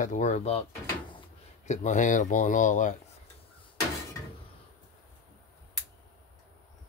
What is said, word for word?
I have to worry about hitting my hand up on all that.